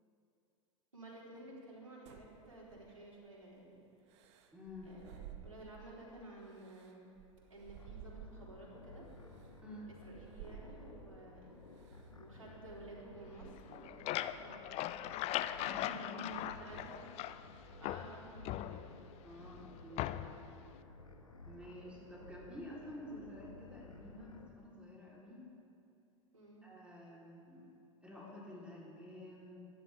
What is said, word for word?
هما الاتنين بيتكلموا عن حاجات تاريخية شوية يعني. مم. آه، ولاد العم ده كان عن آه، إن في ضابط مخابرات وكده مم. إسرائيلي يعني و- وخد ولاده من مصر. اه اوكي ماشي. طب كان في اصلا مسلسلات كده قديمة بس وانا صغيرة قوي. مم. آم، رأفت الهجان